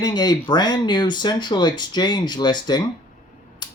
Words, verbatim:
A brand new Central Exchange listing